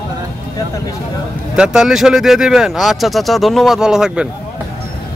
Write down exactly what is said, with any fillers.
তেতাল্লিশ হলে দিয়ে দিবেন। আচ্ছা চাচা, ধন্যবাদ, ভালো থাকবেন।